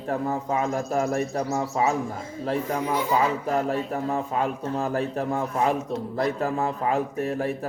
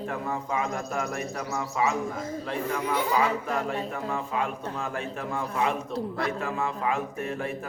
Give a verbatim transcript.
লাইতামা ফাআলাতা লাইতামা ফাআলনা লাইতামা ফাআলতা লাইতামা ফাআলতুমা লাইতামা ফাআলতুম লাইতামা ফাআলতে লাইতামা